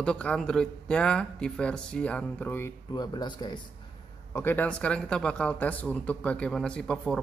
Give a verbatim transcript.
untuk Androidnya di versi Android dua belas guys. Oke, dan sekarang kita bakal tes untuk bagaimana sih performa